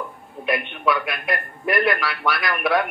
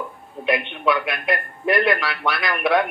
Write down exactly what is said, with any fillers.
tension పడకంటే లేదు లేదు నాకు బానే ఉందిరా